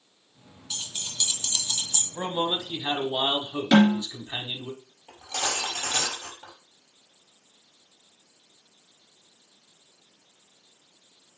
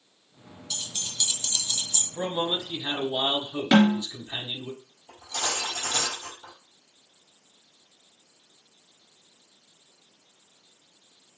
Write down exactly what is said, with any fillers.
For a moment, he had a wild hope that his companion would...